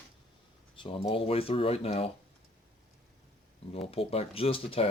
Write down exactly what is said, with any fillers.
So I'm all the way through right now. I'm going to pull it back just a tad.